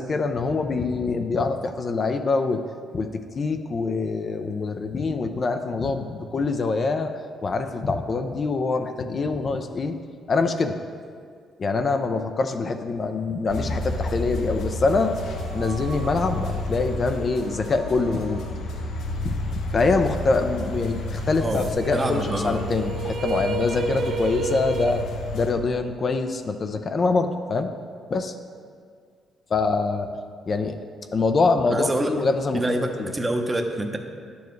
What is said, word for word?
كده ان هو بي بيعرف يحفظ اللعيبه والتكتيك والمدربين، ويكون عارف الموضوع بكل زواياه وعارف التعاقدات دي وهو محتاج ايه وناقص ايه. انا مش كده يعني، انا ما بفكرش بالحته دي، ما عنديش الحته التحليليه دي قوي، بس انا نزلني الملعب هتلاقي فاهم ايه الذكاء كله موجود. فهي مخت... يعني تختلف الذكاء كل شخص عن التاني في حته معينه، ده ذاكرته كويسه، ده ده رياضيا كويس، ما انت الذكاء انواع برضه فاهم. بس ف يعني الموضوع الموضوع عايز اقول لك في لعيبه كتير قوي طلعت من